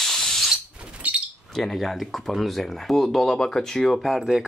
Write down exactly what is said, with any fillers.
Gene geldik kupanın üzerine. Bu dolaba kaçıyor, perdeye